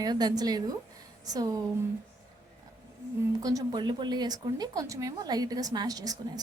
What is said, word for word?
దంచలేదు. So కొంచెం పొల్లి పొల్లి వేసుకోండి, కొంచెం ఏమో లైట్గా స్మాష్ చేసుకుని